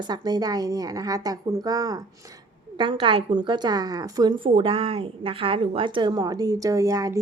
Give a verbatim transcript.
สักใดๆเนี่ยนะคะแต่คุณก็ร่างกายคุณก็จะฟื้นฟูได้นะคะหรือว่าเจอหมอดีเจอยาดี